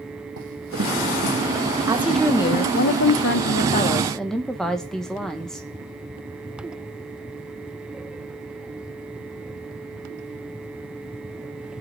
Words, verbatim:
As he drew near, one of them turned from the fellows and improvised these lines.